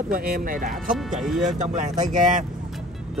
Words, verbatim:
Em này đã thống trị trong làng tay ga.